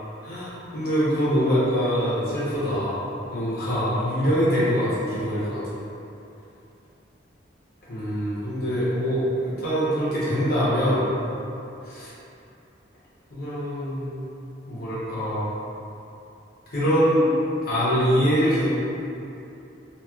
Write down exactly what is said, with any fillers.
근데 그건 너무 약간 슬프다. 뭔가 유령이 된 것 같은 기분일 것 같아. 음, 근데 뭐 일단 그렇게 된다면 그냥 뭐랄까 그런 나를 이해해줄 수